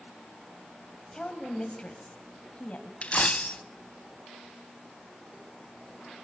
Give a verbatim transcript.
Tell your mistress. P M